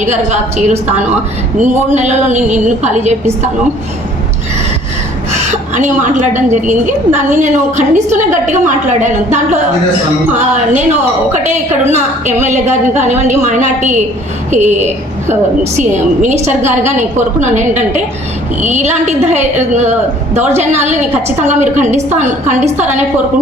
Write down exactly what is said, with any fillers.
గారు జాబ్ చేరుస్తాను, మూడు నెలల్లో నేను ఇల్లు ఖాళీ చేపిస్తాను అని మాట్లాడడం జరిగింది. దాన్ని నేను ఖండిస్తూనే గట్టిగా మాట్లాడాను. దాంట్లో నేను ఒకటే ఇక్కడున్న ఎమ్మెల్యే గారిని కానివ్వండి, మైనార్టీ మినిస్టర్ గారుగా నేను కోరుకున్నాను ఏంటంటే, ఇలాంటి దౌర్జన్యాలని ఖచ్చితంగా మీరు ఖండిస్తా ఖండిస్తారనే కోరుకుంటున్నాను.